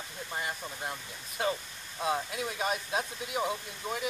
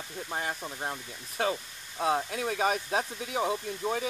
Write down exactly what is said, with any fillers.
to hit my ass on the ground again. So uh, anyway, guys, that's the video. I hope you enjoyed it.